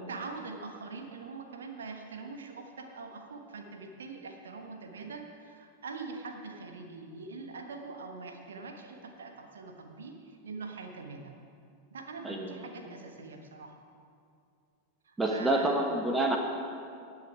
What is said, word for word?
تعوّد الآخرين إن هم كمان ما يحترموش أختك أو أخوك، فأنت بالتالي باحترام متبادل أي حد خارجي يقِل أدبه أو ما يحترمكش، أنت بتقطع صلتك بيه لإنه هيتبادل. ده أنا باشوف أيوه. دي حاجات أساسية بصراحة. ف بس ده طبعًا بناءً